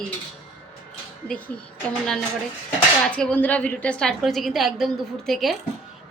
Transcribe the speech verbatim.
দেখি কেমন রান্না করে। তো আজকে বন্ধুরা ভিডিওটা স্টার্ট করেছে কিন্তু একদম দুপুর থেকে।